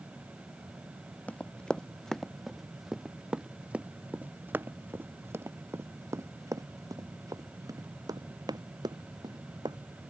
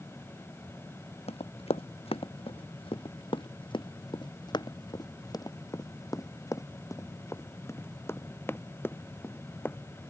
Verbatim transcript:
(no speech)